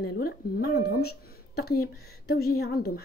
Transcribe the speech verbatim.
الاولى ما عندهمش تقييم توجيهي، عندهم